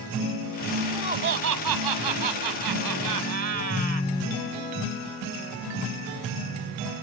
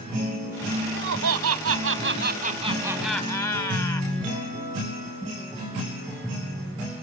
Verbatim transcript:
(no speech)